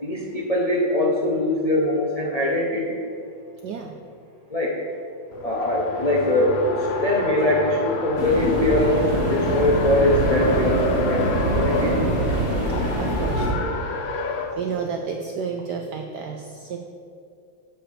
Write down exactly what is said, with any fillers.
these people will also lose their homes and identity. Yeah. Like, uh, like uh, then Miracle should totally their destroy forests that they are protecting for again. Yeah, for sure. We know that it's going to affect us